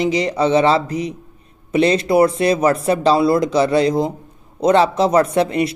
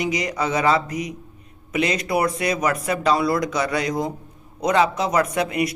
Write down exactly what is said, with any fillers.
अगर आप भी प्ले स्टोर से व्हाट्सएप डाउनलोड कर रहे हो और आपका व्हाट्सएप